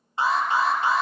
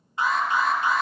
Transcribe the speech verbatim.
(no speech)